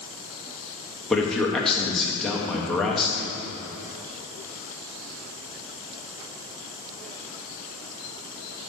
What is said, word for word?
But if your Excellency doubt my veracity,